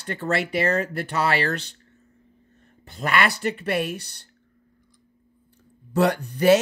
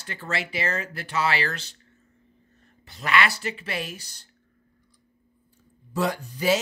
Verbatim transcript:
Plastic right there, the tires. Plastic base. But they